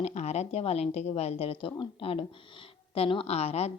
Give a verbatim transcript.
ఆరాధ్య వాళ్ళ ఇంటికి బయలుదేరుతూ ఉంటాడు. తను ఆరాధ్య